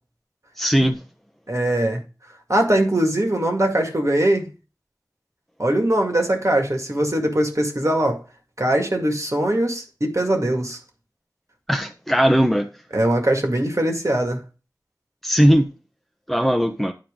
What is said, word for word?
Sim. É... Ah, tá. Inclusive, o nome da caixa que eu ganhei. Olha o nome dessa caixa. Se você depois pesquisar lá, ó. Caixa dos Sonhos e Pesadelos. Caramba. É uma caixa bem diferenciada. Sim. Tá maluco, mano.